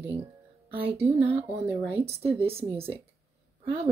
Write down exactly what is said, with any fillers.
I do not own the rights to this music. Proverbs